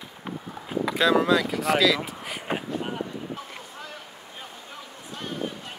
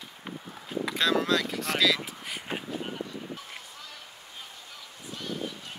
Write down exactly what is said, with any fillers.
Cameraman can skate.